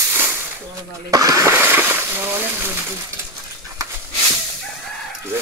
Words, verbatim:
অনেক